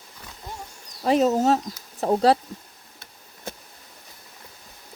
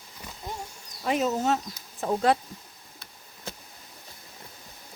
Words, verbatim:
Ay, oo nga. Sa ugat.